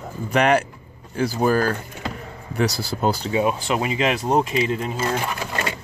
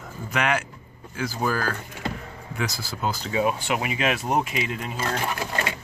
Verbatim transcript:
that is where this is supposed to go. So when you guys locate it in here,